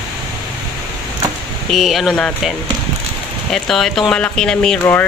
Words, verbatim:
I-ano natin. Ito, itong malaki na mirror.